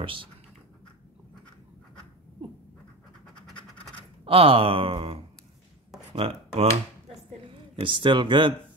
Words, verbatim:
Oh, well, it's still good.